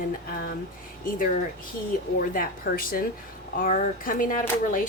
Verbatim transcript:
and um, either he or that person are coming out of a relationship